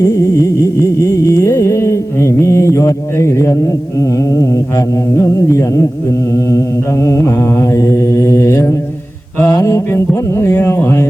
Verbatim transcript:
ให้มียศได้เรียนขันนุ่นเรียนขึ้นดังหมายขันเป็นผลเลี้ยวให้